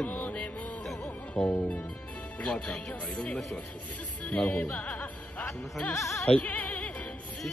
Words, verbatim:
おおばあちゃんとかいろんな人が作ってる。なるほど。そんな感じです。はい。